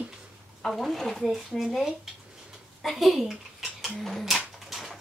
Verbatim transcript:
I wanted this, Millie.